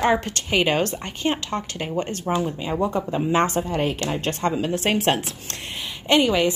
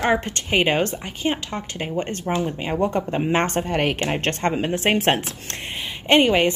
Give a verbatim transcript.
our potatoes. I can't talk today. What is wrong with me? I woke up with a massive headache and I just haven't been the same since. Anyways,